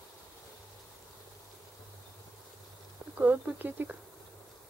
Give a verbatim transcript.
Такой вот букетик.